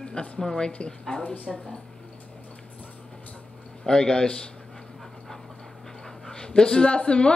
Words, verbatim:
That's more waiting. I already said that. Alright guys. This, this is, is some more.